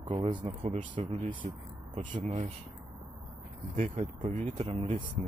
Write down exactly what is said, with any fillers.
Коли знаходишся в лісі, починаєш дихати повітрям лісним.